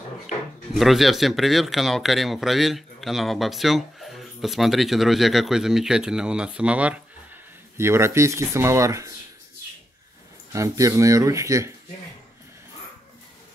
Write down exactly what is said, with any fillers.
Друзья, всем привет! Канал Карима Проверь, канал обо всем. Посмотрите, друзья, какой замечательный у нас самовар. Европейский самовар. Амперные ручки.